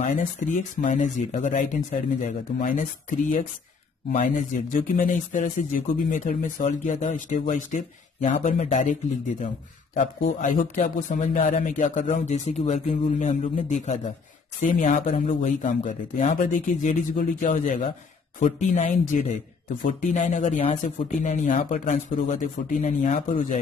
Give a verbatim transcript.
Minus three x minus Z, अगर right hand side में जाएगा तो minus three x minus Z, जो कि मैंने इस तरह से जेकोबी मेथड में सॉल्व किया था स्टेप बाय स्टेप, यहाँ पर मैं डायरेक्ट लिख देता हूँ। तो आपको आई होप कि आपको समझ में आ रहा है मैं क्या कर रहा हूँ, जैसे कि वर्किंग रूल में हम लोग ने देखा था सेम यहाँ पर हम लोग वही काम कर रहे। तो यहाँ पर देखिए जेड इज इक्वल टू क्या हो जाएगा, फोर्टी नाइन जेड है, तो फोर्टी नाइन अगर यहाँ से फोर्टी नाइन यहाँ पर ट्रांसफर होगा तो फोर्टी नाइन यहाँ पर हो जाएगा।